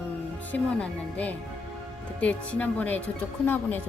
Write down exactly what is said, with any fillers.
음, 심어놨는데 그때 지난번에 저쪽 큰 화분에서